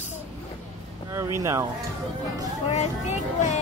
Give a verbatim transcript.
Where are we now? We're at Big Wave.